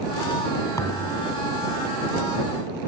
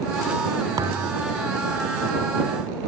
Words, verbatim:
(no speech)